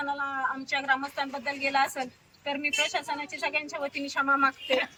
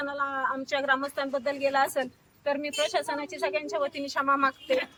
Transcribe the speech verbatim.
आमच्या ग्रामस्थांबद्दल गेला असेल तर मी प्रशासनाची सगळ्यांच्या वतीने क्षमा मागते.